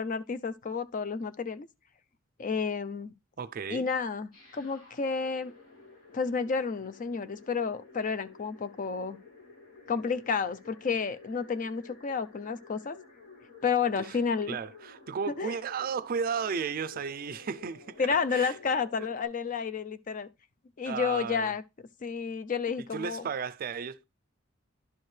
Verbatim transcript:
artistas como todos los materiales. Em, Ok. y nada, como que pues me ayudaron unos señores, pero, pero eran como un poco complicados porque no tenía mucho cuidado con las cosas. Pero bueno, al final Claro. Tú como, cuidado, cuidado, y ellos ahí. tirando las cajas al, al el aire, literal. Y yo Ay. ya, sí, yo le dije Y tú les como, pagaste a ellos.